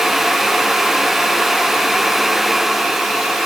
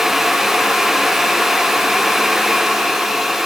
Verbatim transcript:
(no speech)